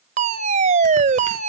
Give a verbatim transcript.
(no speech)